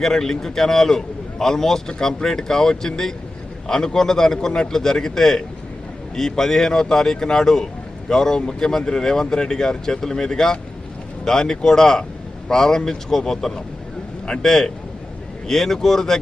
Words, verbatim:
Link canal almost complete కావచ్చింది. అనుకున్నది అనుకున్నట్లు జరిగితే ఈ పదిహేనవ తారీఖు నాడు గౌరవ ముఖ్యమంత్రి రేవంత్ రెడ్డి గారి చేతుల మీదుగా దాన్ని కూడా ప్రారంభించుకోబోతున్నాం. అంటే ఏనుకూరు దగ్గర